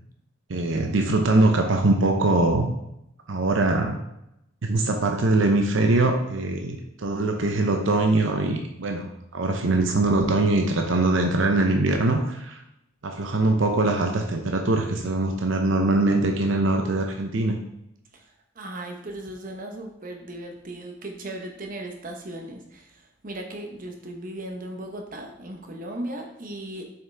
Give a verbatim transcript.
eh, disfrutando capaz un poco ahora en esta parte del hemisferio, eh, todo lo que es el otoño y bueno, ahora finalizando el otoño y tratando de entrar en el invierno, aflojando un poco las altas temperaturas que sabemos tener normalmente aquí en el norte de Argentina. Ay, pero eso suena súper divertido, qué chévere tener estaciones. Mira que yo estoy viviendo en Bogotá, en Colombia, y